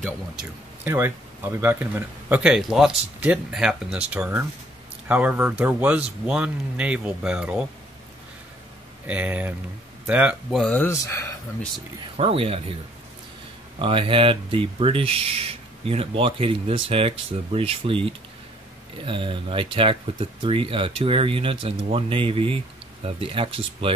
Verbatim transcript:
don't want to. Anyway, I'll be back in a minute. Okay, lots didn't happen this turn. However, there was one naval battle, and that was, let me see, where are we at here? I had the British unit blockading this hex, the British fleet, and I attacked with the three, uh, two air units and the one navy of the Axis player.